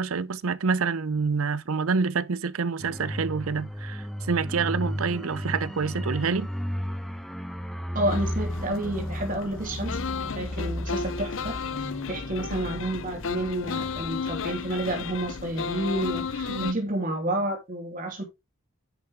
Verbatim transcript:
شيقة. سمعت مثلا في رمضان اللي فات نزل كام مسلسل حلو كده، سمعتيه اغلبهم؟ طيب لو في حاجة كويسة تقولها لي. اه انا سمعت قوي، بحب قوي ولاد الشمس، شايف المسلسل تحفه. بيحكي مثلا عنهم بقى اتنين كانوا متربيين في ملجأ وهم صغيرين وكبروا مع بعض وعاشوا